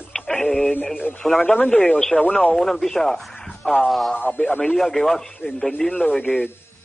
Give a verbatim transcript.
Eh, fundamentalmente, o sea, uno uno empieza a, a, a medida que vas entendiendo de que